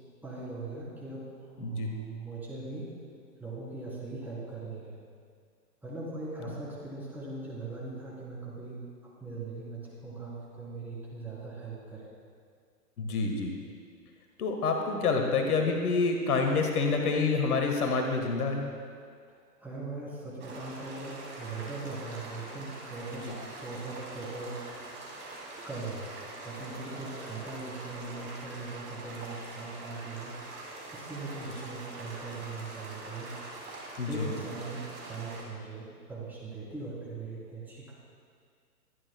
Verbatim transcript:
पाया होगा कि अब जी। मुझे भी लोगों की ऐसे ही हेल्प करनी है। मतलब वो एक ऐसा एक्सपीरियंस था जो मुझे लगा नहीं था कि मैं कभी अपनी ज़िंदगी में जीऊँगा कि कोई मेरी इतनी ज़्यादा हेल्प करे। जी, जी। तो आपको क्या लगता है कि अभी भी काइंडनेस कहीं न कहीं हमारे समाज में ज़िंदा है? अगर मैं सच बताऊँ तो ज़िंदा तो है, लेकिन थोड़ा कुछ थोड़ा-सा थोड़ा-सा कम है। मतलब कि कुछ ऐसा देखने को मिला कि लोगों को बोलना स्टार्ट कर दिया, किसी न किसी चीज़ में हेल्प कर देना चालू करे। फिर जी। समाज समाज मुझे परमिशन देती है और फिर मेरी इतनी अच्छी